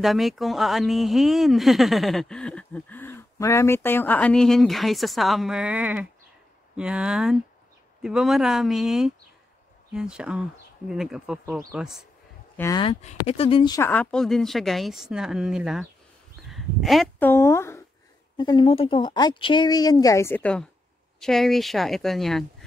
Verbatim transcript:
Dami kong aanihin. Marami tayong aanihin guys sa summer. Yan. Diba marami? Yan siya. Oh, hindi nag-focus. Yan. Ito din siya. Apple din siya guys. Na ano nila. Ito. Nakalimutan ko. Ah, cherry yan guys. Ito. Cherry siya. Ito yan.